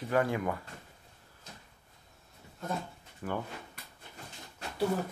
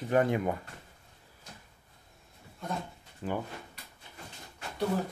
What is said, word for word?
Kibla nie ma. Adam. No. Tu